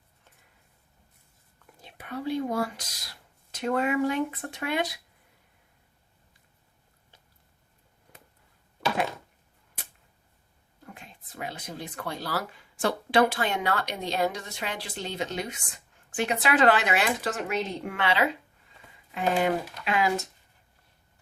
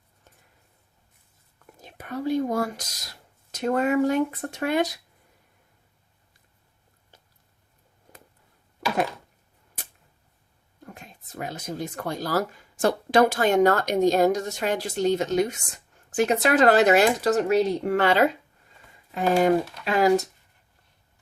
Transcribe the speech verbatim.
You probably want two arm lengths of thread. Okay. Okay, it's relatively, it's quite long. So don't tie a knot in the end of the thread, just leave it loose. So you can start at either end, it doesn't really matter. Um, and